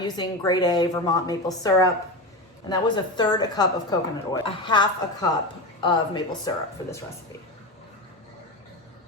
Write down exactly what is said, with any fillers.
using grade A Vermont maple syrup. And that was a third a cup of coconut oil, a half a cup of maple syrup for this recipe.